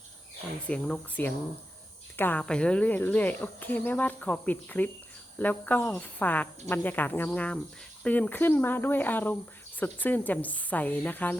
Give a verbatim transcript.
ฟังเสียงนกเสียงกาไปเรื่อยๆเรื่อยโอเคแม่วาดขอปิดคลิปแล้วก็ฝากบรรยากาศงามๆตื่นขึ้นมาด้วยอารมณ์สดชื่นแจ่มใสนะคะ